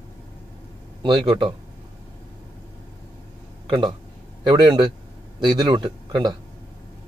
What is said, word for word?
നോക്കിക്കോട്ടോ, കണ്ടോ? എവിടെയുണ്ട്? ഇതിലുണ്ട്, കണ്ട.